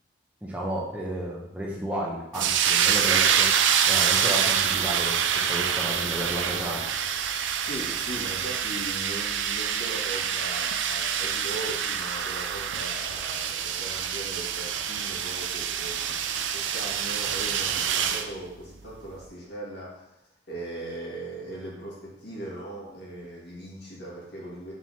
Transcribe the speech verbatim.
diciamo, ehm, residuali, anzi nelle presse veramente la quantificare tutta questa materia per la pesante. Sì, sì, infatti non, non solo pensa ai piloti, ma della cosa della del trattino, che quest'anno avevano così tanto l'asticella e, e le prospettive, no, eh, di vincita, perché